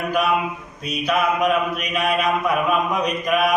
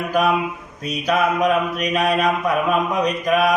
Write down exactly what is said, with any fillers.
पीतांबरं त्रिनयनं परमं पवित्रं